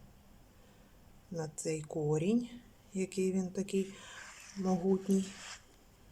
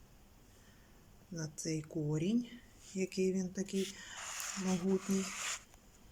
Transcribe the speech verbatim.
на цей корінь, який він такий могутній.